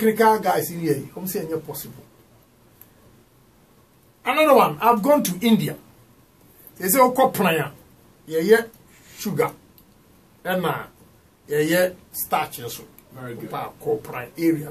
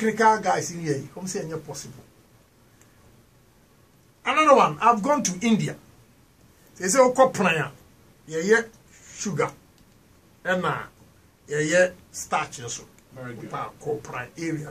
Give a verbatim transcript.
click guys in here. Come say it's possible. Another one, I've gone to India. They say oko plan yeah yeah sugar. And now yeah yeah starch so. Very good. Area.